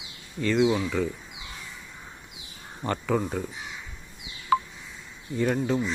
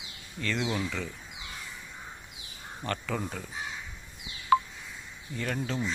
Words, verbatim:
இது ஒன்று, மற்றொன்று, இரண்டும்